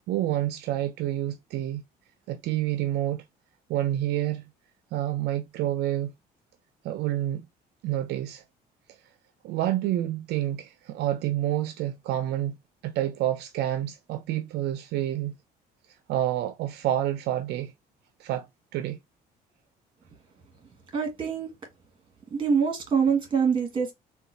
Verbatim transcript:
who once tried to use the a T V remote, one here, uh, microwave uh, will notice. What do you think are the most common uh, type of scams or people feel uh, or fall for day for today? I think the most common scam these days